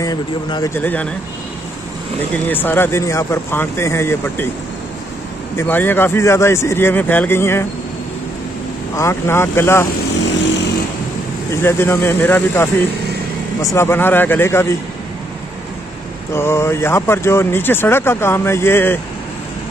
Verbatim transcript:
Video बना के चले जाना है, लेकिन ये सारा दिन यहाँ पर फांकते हैं ये भट्टी। बीमारियाँ काफ़ी ज़्यादा इस एरिया में फैल गई हैं, आँख नाक गला। पिछले दिनों में मेरा भी काफ़ी मसला बना रहा है गले का भी। तो यहाँ पर जो नीचे सड़क का काम है ये